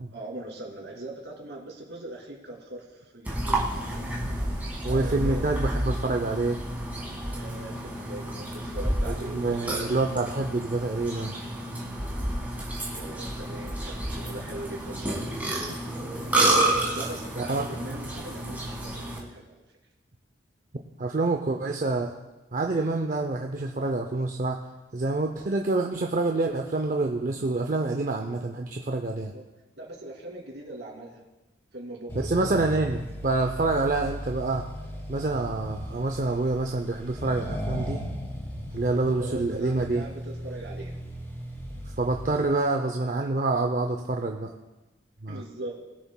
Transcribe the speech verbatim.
عمر وسلمى الاجزاء بتاعته بس الجزء الاخير كان خرف. هو في النتاج بحب اتفرج عليه اللي هو بتاع الحدث ده تقريبا. افلامه كويسه. عادل امام ده ما بحبش اتفرج على افلامه الصراحه، زي ما قلت لك ما بحبش اتفرج على الافلام الابيض والاسود والافلام القديمه عامه ما بحبش اتفرج عليها. لا بس الافلام الجديده اللي عملها فيلم بوم بس مثلا ايه بتفرج عليها انت بقى مثلا مثلا ابويا مثلا بيحب يتفرج على الافلام دي اللي هي الابيض والاسود القديمه دي بتتفرج عليها، فبضطر بقى غصب عني بقى اقعد اتفرج بقى بالظبط.